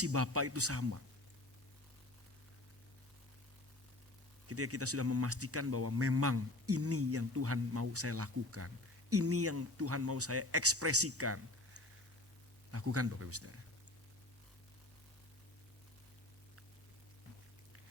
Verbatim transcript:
kasih Bapa itu sama. Ketika kita sudah memastikan bahwa memang ini yang Tuhan mau saya lakukan, ini yang Tuhan mau saya ekspresikan, lakukan Bapak Ibu Saudara.